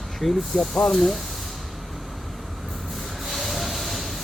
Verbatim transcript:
şeylik yapar mı?